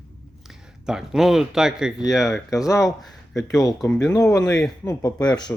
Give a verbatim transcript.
Так, ну так як я казав, котел комбінований. Ну, по-перше,